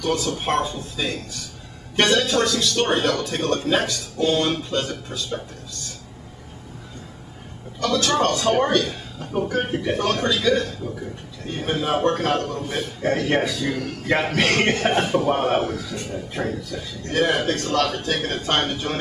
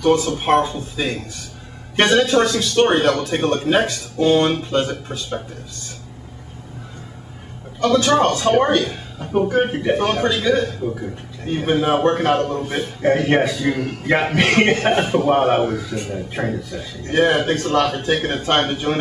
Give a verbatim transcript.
doing some powerful things. Here's an interesting story that we'll take a look next on Pleasant Perspectives. Uncle Charles, how are you? I feel good today. Feeling pretty good? I feel good today. You've been uh, working out a little bit. Uh, yes, you got me while I was in the training session. Yeah, thanks a lot for taking the time to join us.